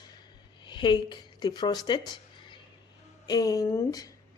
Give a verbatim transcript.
egg defrosted, and